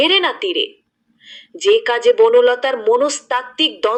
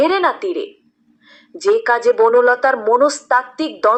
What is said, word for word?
এরে না তীরে। যে কাজে বনলতার মনস্তাত্ত্বিক